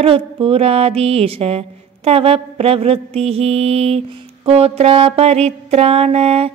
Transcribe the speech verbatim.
रुत्पुराधीश तव प्रवृत्तिः कोत्र परित्राण